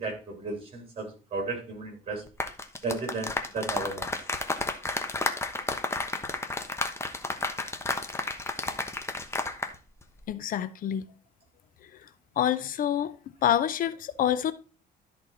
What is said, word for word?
that globalization serves broader human interests rather than the narrow ones. Exactly. Also, power shifts also